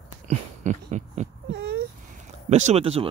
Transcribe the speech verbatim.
Beso, vete a